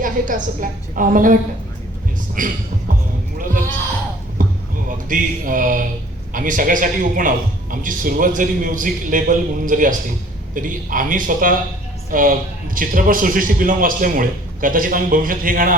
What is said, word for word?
आहे का असं प्लॅन? मला वाटतं मुळातच अगदी आम्ही सगळ्यासाठी ओपन आहोत. आमची सुरुवात जरी म्युझिक लेबल म्हणून जरी असली तरी आम्ही स्वतः चित्रपट सृष्टीशी बिलॉंग असल्यामुळे कदाचित आम्ही भविष्यात हे गाणं